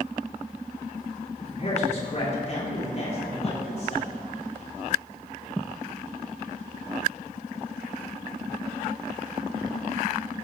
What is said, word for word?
Here's correct account with that.